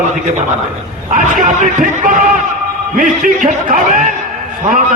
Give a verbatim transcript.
দিকে বানাবেন। আজকে আপনি ঠিক করুন মিষ্টি খেতে খাবেন